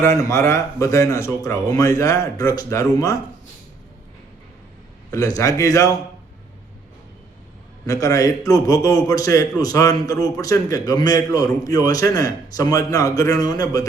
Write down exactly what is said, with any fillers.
મારા બધાના છોકરા હોમાઈ જાય ડ્રગ્સ દારૂમાં, એટલે જાગી જાઓ. નકર આ એટલું ભોગવવું પડશે, એટલું સહન કરવું પડશે ને કે ગમે એટલો રૂપિયો હશે ને સમાજના અગ્રણીઓને બધા